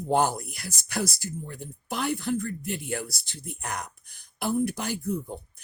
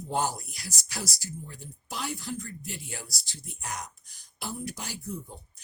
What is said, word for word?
Wally has posted more than five hundred videos to the app, owned by Google,